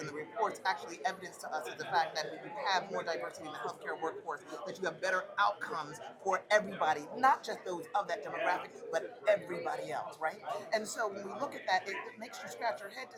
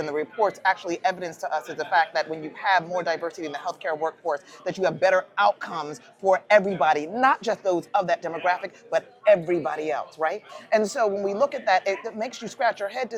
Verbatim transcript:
and the reports actually evidence to us is the fact that when you have more diversity in the healthcare workforce, that you have better outcomes for everybody, not just those of that demographic, but everybody else, right? And so when we look at that, it, it makes you scratch your head to